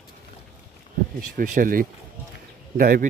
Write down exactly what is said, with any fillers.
especially diabetes